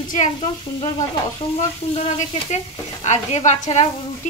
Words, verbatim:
একদম সুন্দরভাবে অসম্ভব সুন্দর হবে খেতে। আর যে বাচ্চারা রুটি